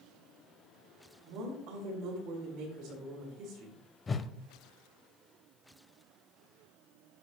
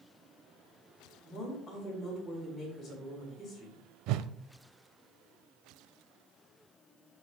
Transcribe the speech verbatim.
Among other noteworthy makers of Roman history,